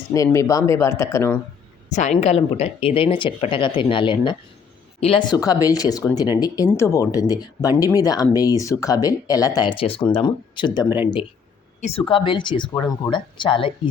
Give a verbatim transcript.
నేను మీ బాంబే వార్తక్కను. సాయంకాలం పూట ఏదైనా చట్పటగా తినాలి అన్న ఇలా సుఖాబేల్ చేసుకుని తినండి, ఎంతో బాగుంటుంది. బండి మీద అమ్మే ఈ సుఖాబేల్ ఎలా తయారు చేసుకుందామో చూద్దాం రండి. ఈ సుఖాబేల్ చేసుకోవడం కూడా చాలా